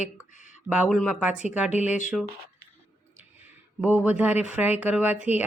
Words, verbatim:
એક બાઉલમાં પાછી કાઢી લેશું। બહુ વધારે ફ્રાય કરવાથી